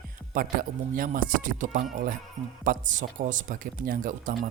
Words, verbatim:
Pada umumnya masjid ditopang oleh empat soko sebagai penyangga utama